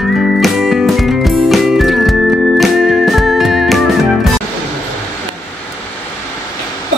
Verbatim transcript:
(no speech)